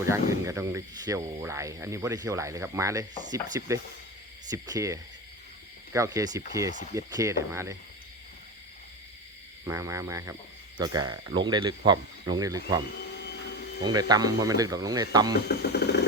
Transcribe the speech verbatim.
อย่างอื่นก็ต้องได้เชี่ยวหลายอันนี้พอได้เชี่ยวหลายเลยครับมาเลยสิบสิบเลยสิบเคเก้าเคสิบเคสิบเอ็ดเคเลยมาเลยมามามาครับก็กะลงได้ลึกพร้อมลงได้ลึกพร้อมลงได้ต่ำเพราะมันลึกหรอกลงได้ต่ำ